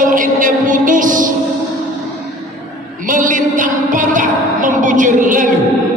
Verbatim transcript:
Kitnya putus, melintang patah, membujur lalu.